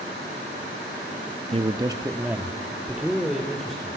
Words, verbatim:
They were desperate men. Peculiarly interesting.